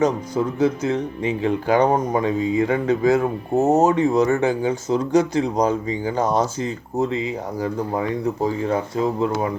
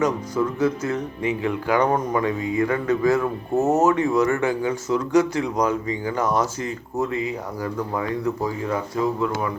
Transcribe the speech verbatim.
சொர்க்கத்தில் நீங்கள் கணவன் மனைவி இரண்டு பேரும் கோடி வருடங்கள் சொர்க்கத்தில் வாழ்வீங்கன்னு ஆசி கூறி அங்கிருந்து மறைந்து போகிறார் சிவபெருமான்.